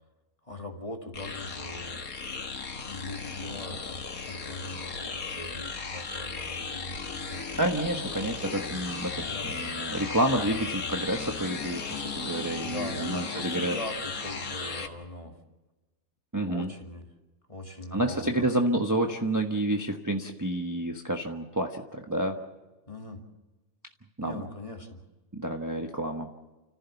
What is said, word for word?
А работу, да, Конечно, конечно, это, м, этот, э, реклама- двигатель прогресса, по идее, по сути говоря, да, и она, кстати она говоря всегда прикольно, ну, Мгм. очень очень Она, кстати говоря, много. за мно за очень многие вещи, в принципе, и, скажем, платит тогда Мгм. Не, ну нам конечно. дорогая реклама.